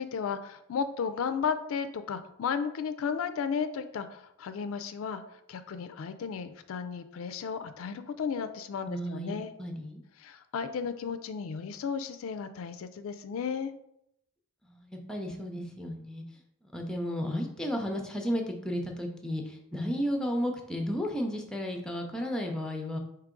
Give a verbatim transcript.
ては、もっと頑張ってとか、前向きに考えたねといった励ましは、逆に相手に負担にプレッシャーを与えることになってしまうんですああ、やっよね。ぱり。相手の気持ちに寄り添う姿勢が大切ですね。ああ、やっぱりそうですよね。あ、でも相手が話し始めてくれた時、内容が重くてどう返事したらいいかわからない場合は